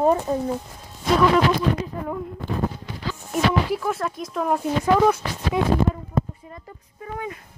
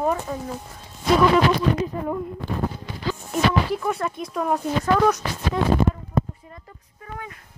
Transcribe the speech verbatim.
No. Chicos, me confundí de salón. Y bueno chicos, aquí están los dinosaurios. Voy a llevar un Protoceratops, pero bueno.